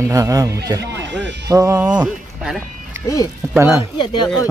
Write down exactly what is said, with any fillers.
Nah, macam. Oh. Mana? Eh. Mana? Iya, dia.